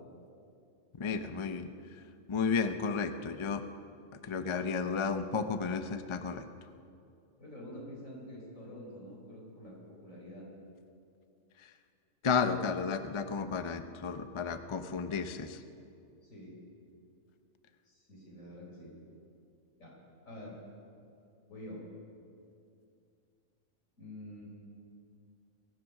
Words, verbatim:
Mira, muy, muy bien, correcto. Yo creo que habría durado un poco, pero ese está correcto. Creo que algunos piensan que es Toronto, ¿no? Creo que por la popularidad. Claro, claro, da, da como para, para confundirse. Sí, sí, sí, la verdad que sí. Ya, a ver, voy yo. Mm,